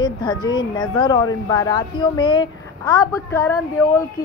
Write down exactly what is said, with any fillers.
धजे नजर और इन बारातियों में अब करण देओल की